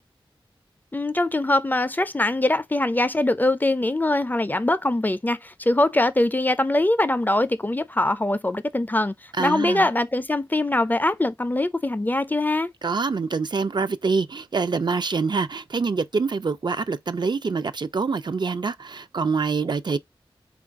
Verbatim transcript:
Ừm, trong trường hợp mà stress nặng vậy đó, phi hành gia sẽ được ưu tiên nghỉ ngơi hoặc là giảm bớt công việc nha. Sự hỗ trợ từ chuyên gia tâm lý và đồng đội thì cũng giúp họ hồi phục được cái tinh thần. Mà không biết á, À, bạn từng xem phim nào về áp lực tâm lý của phi hành gia chưa ha? có, mình từng xem Gravity, ờ, The Martian ha, thấy nhân vật chính phải vượt qua áp lực tâm lý khi mà gặp sự cố ngoài không gian đó. Còn ngoài đời thiệt